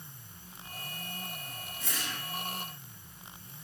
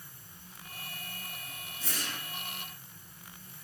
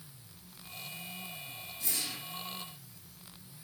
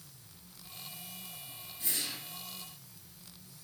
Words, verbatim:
(no speech)